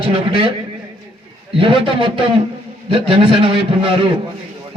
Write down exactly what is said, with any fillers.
ఒకటే యువత మొత్తం జనసేన వైపు ఉన్నారు.